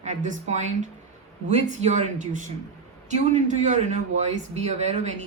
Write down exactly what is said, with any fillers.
at this point with your intuition. Tune into your inner voice, be aware of any